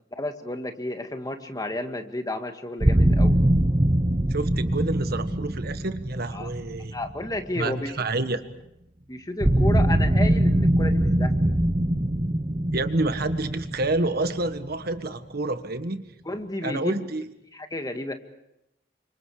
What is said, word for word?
لا بس بقول لك ايه، اخر ماتش مع ريال مدريد عمل شغل جامد قوي. شفت الجون اللي صرفوا له في الاخر؟ يا لهوي. آه، بقول لك ايه، ما هو بي- دفاعيه. بيشوط الكوره، انا قايل ان الكوره دي مش داخله. يا ابني ما حدش جه في خياله اصلا ان هو هيطلع الكوره، فاهمني؟ كوندي انا بيشوط، قلت في حاجه غريبه.